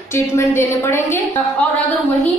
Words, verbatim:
Treatment देने पड़ेंगे। और अगर वही